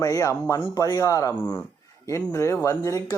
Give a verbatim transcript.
அம்மன் பரிகாரம் இன்று வந்திருக்க